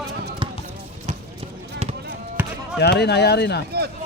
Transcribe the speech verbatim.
Yari na, yari na.